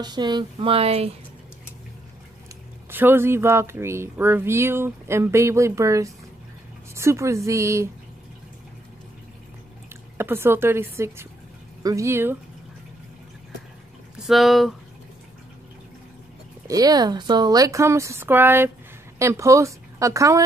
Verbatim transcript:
My Chozi Valkyrie review and Beyblade Burst Super Z episode thirty-six review. So yeah, so like, comment, subscribe, and post a comment